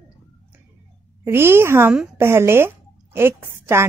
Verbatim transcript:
री हम पहले एक स्टैंड